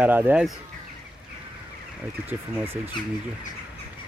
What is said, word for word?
Era azi? Uite ce frumos e Cismigiu.